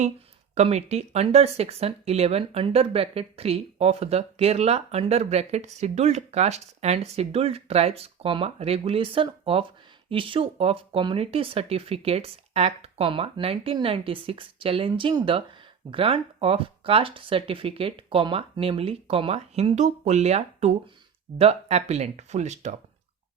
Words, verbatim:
committee under section eleven under bracket three of the Kerala under bracket scheduled castes and scheduled tribes, comma, regulation of issue of community certificates act, comma, nineteen ninety-six, challenging the grant of caste certificate, comma, namely, comma, Hindu Pulya to the appellant, full stop.